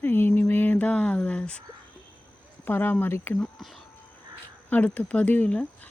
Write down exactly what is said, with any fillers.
இனிமே தான் அதை பராமரிக்கணும். அடுத்த பதிவில்